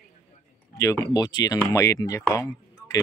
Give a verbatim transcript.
dương bố trí thằng main chứ không cái